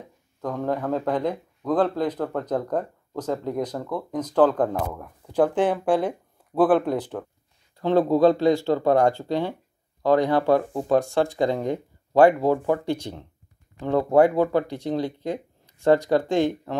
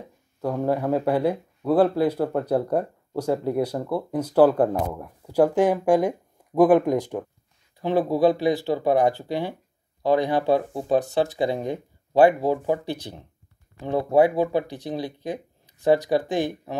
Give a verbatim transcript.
तो हमने हमें पहले गूगल प्ले स्टोर पर चलकर उस एप्लीकेशन को इंस्टॉल करना होगा। तो चलते हैं हम पहले गूगल प्ले स्टोर। तो हम लोग गूगल प्ले स्टोर पर आ चुके हैं और यहाँ पर ऊपर सर्च करेंगे व्हाइट बोर्ड फॉर टीचिंग। हम लोग व्हाइट बोर्ड पर टीचिंग लिख के सर्च करते ही